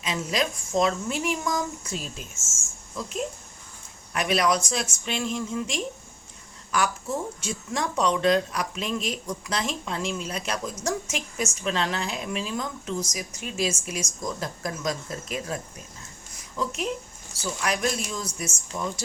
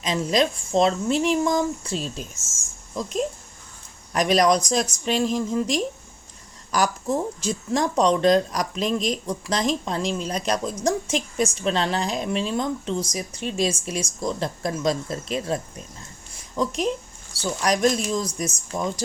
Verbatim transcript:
and left for minimum three days. Okay, I will also explain in Hindi. आपको जितना powder आप लेंगे उतना ही पानी मिला के आपको एकदम थिक पेस्ट बनाना है. मिनिमम टू से थ्री डेज़ के लिए इसको ढक्कन बंद करके रख देना है. Okay, so I will use this powder.